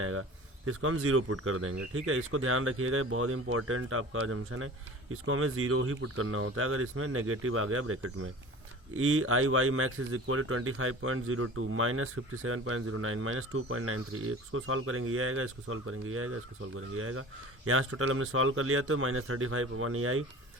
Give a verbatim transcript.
आएगा, तो इसको हम ज़ीरो पुट कर देंगे। ठीक है, इसको ध्यान रखिएगा, ये बहुत इंपॉर्टेंट आपका अजम्पशन है, इसको हमें ज़ीरो ही पुट करना होता है अगर इसमें नेगेटिव आ गया ब्रैकेट में। ई आई Y max is equal to twenty five point zero to minus fifty seven point zero nine minus two point nine three, इसको सॉल्व करेंगे ये आएगा, इसको सॉल्व करेंगे ये आएगा, इसको सॉल्व करेंगे ये आएगा। यहाँ से टोटल हमने सॉल्व कर लिया तो माइनस थर्टी फाइव वन ई आई